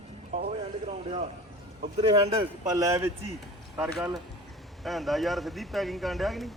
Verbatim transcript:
ਆਹੋ and ਕਰਾਉਂਦਿਆ ਉਧਰੇ hand ਪਾ ਲੈ ਵਿੱਚ ਹੀ ਕਰ ਗੱਲ ਭੈਣ ਦਾ ਯਾਰ ਸਿੱਧੀ ਪੈਕਿੰਗ ਕਰਨ ਡਿਆ ਕਿ ਨਹੀਂ